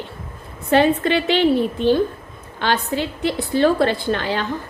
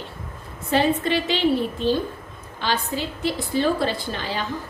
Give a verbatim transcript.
संस्कृते नीतिम् आश्रित्य श्लोकरचनायाः